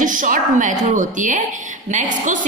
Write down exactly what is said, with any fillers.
जो short method होती है मैक्स को